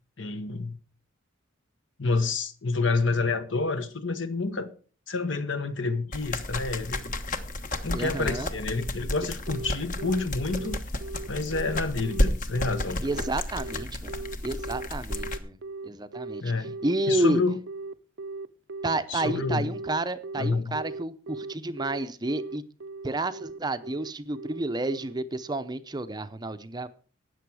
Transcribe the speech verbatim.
em nos, nos lugares mais aleatórios, tudo, mas ele nunca, você não vê ele dando uma entrevista, né? Ele não quer Aham. aparecer, né? Ele, ele gosta de curtir, curte muito, mas é na dele, mesmo, você tem razão. Exatamente, velho. Exatamente, velho. Exatamente. É. E sobre o, tá, tá, sobre aí, tá aí um o... cara, tá aí um cara que eu curti demais ver e graças a Deus tive o privilégio de ver pessoalmente jogar, Ronaldinho Gaúcho.